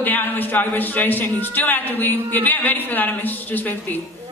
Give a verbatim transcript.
down with dry registration. You still have to leave. You're getting ready for that at Mister fifty.